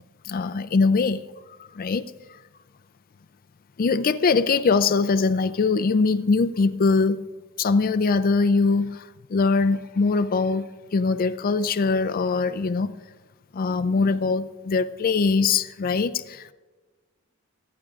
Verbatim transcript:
uh, in a way, right? You get to educate yourself, as in like you you meet new people, some way or the other you learn more about, you know, their culture, or you know, uh, more about their place, right?